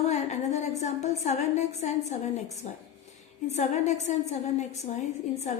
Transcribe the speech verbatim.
Another example, seven x and seven x y. In seven x and seven x y, in seven